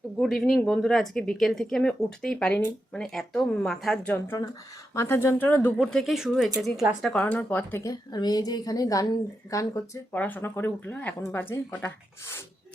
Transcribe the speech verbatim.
তো good evening বন্ধুরা। আজকে বিকেল থেকে আমি উঠতেই পারিনি, মানে এত মাথার যন্ত্রণা মাথার যন্ত্রণা দুপুর থেকেই শুরু হয়েছে, আজকে ক্লাসটা করানোর পর থেকে। আর এই যে এখানে গান গান করছে, পড়াশোনা করে উঠলো। এখন বাজে কটা,